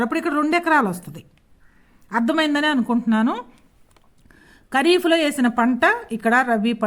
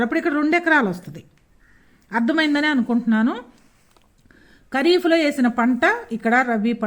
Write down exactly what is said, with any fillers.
అప్పుడు ఇక్కడ రెండు ఎకరాలు వస్తుంది. అర్థమైందని అనుకుంటున్నాను. ఖరీఫ్లో వేసిన పంట ఇక్కడ రబీ